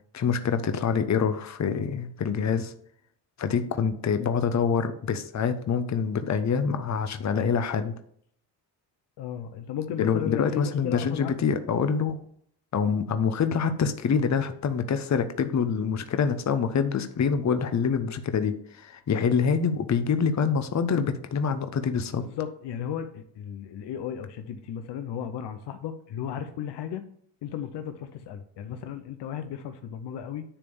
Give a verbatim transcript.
في مشكلة بتطلع لي ايرور في في الجهاز. فدي كنت بقعد ادور بالساعات، ممكن بالايام عشان الاقي لها حل. اه انت ممكن دلو- مثلا لو دلوقتي في مثلا ده مشكله شات واحده جي بي معاك. تي اقول له، او او واخد له حتى سكرين، اللي انا حتى مكسل اكتب له المشكله نفسها، وواخد له سكرين وبقول له حل لي المشكله دي، يحلها لي، وبيجيب لي كمان مصادر بتتكلم عن النقطه دي بالظبط. بالظبط، يعني هو الاي اي او شات جي بي تي مثلا هو عباره عن صاحبك اللي هو عارف كل حاجه انت ما طلعت تروح تساله. يعني مثلا انت واحد بيفهم في البرمجه قوي